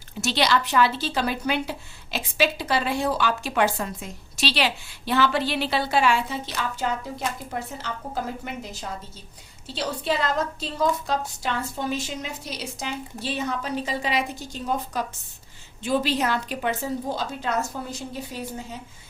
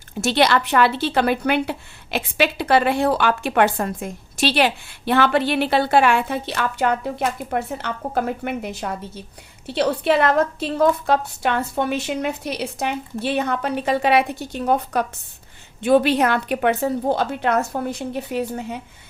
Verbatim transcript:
ठीक है, आप शादी की कमिटमेंट एक्सपेक्ट कर रहे हो आपके पर्सन से। ठीक है, यहाँ पर ये निकल कर आया था कि आप चाहते हो कि आपके पर्सन आपको कमिटमेंट दे शादी की। ठीक है, उसके अलावा किंग ऑफ कप्स ट्रांसफॉर्मेशन में थे इस टाइम, ये यहाँ पर निकल कर आया था कि किंग ऑफ कप्स जो भी है आपके पर्सन वो अभी ट्रांसफॉर्मेशन के फेज में है।